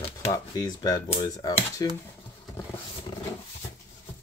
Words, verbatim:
I'll plop these bad boys out too.